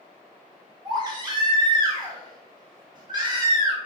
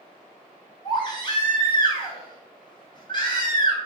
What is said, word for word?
(no speech)